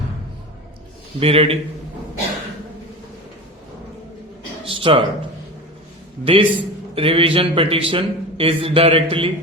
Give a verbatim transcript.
Be ready. Start. This revision petition is directly